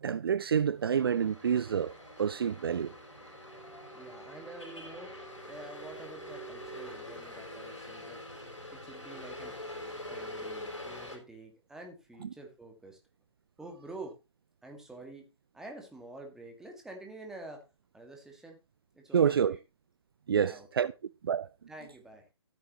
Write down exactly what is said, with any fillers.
Templates save the time and increase the perceived value. Yeah, and uh, you know, uh, what about the cultural event that I say that it should be like an friendly, energetic, and future focused. Oh, bro, I'm sorry. I had a small break. Let's continue in uh, another session. It's Sure, okay for sure. you. Yeah, Yes, okay. thank you. Bye. Thank you. Bye.